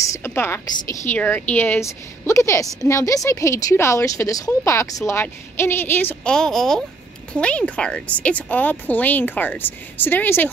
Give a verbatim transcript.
box here is, look at this. Now this I paid two dollars for this whole box lot, and it is all playing cards. It's all playing cards. So there is a